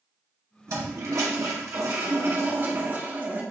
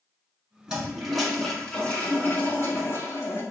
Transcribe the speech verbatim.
(no speech)